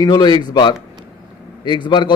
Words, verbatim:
তিন হলো x bar, x bar